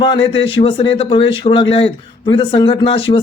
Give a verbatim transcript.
नेते शिवसेनेत प्रवेश करू लागले आहेत. विविध संघटना शिवसेना